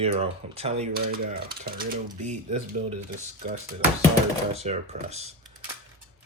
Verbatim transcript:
Zero. I'm telling you right now. Tyredo beat. This build is disgusting. I'm sorry, Press Air Press.